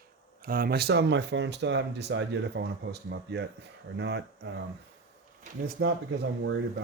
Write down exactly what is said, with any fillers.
Um, I still have my phone. I'm still haven't decided yet if I want to post them up yet or not. Um, and it's not because I'm worried about